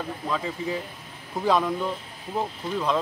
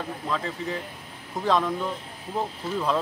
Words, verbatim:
মাঠে ফিরে খুবই আনন্দ, খুব খুবই ভালো।